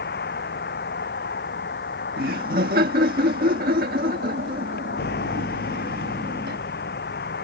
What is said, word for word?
(no speech)